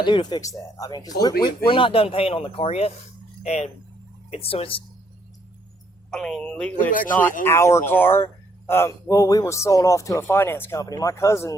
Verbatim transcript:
do to fix that? I mean, because we're, we're not done paying on the car yet, and it's so it's. I mean, legally, it's not our car. Um, well, we were sold off to a finance company. My cousin.